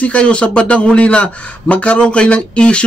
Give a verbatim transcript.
kayo sa bandang huli na magkaroon kayo ng issue